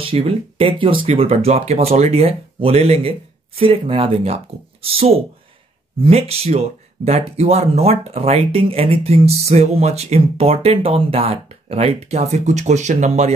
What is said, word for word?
She will take your scribble pad, जो आपके पास already है वो ले लेंगे, फिर एक नया देंगे आपको. So make sure that you are not writing anything so much important on that, right? क्या फिर कुछ क्वेश्चन नंबर